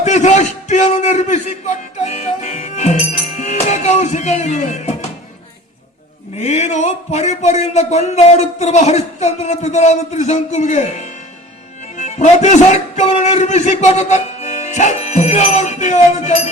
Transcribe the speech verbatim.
ರಾಷ್ಟ್ರೀಯ ನಿರ್ಮಿಸಿಕೊಟ್ಟಂತ ಕೌಶಿಕನಿಗೆ ನೀನು ಪರಿಪರಿಯಿಂದ ಕೊಂಡಾಡುತ್ತಿರುವ ಹರಿಶ್ಚಂದ್ರನ ಪಿತರಾದ ತ್ರಿಶಂಕುವಿಗೆ ಪ್ರತಿ ಸರ್ಕವನ್ನು ನಿರ್ಮಿಸಿಕೊಟ್ಟ ಚಕ್ರವರ್ತಿಯಾದ